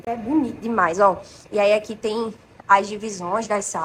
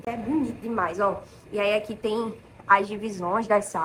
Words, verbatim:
É bonito demais, ó. E aí aqui tem as divisões das salas.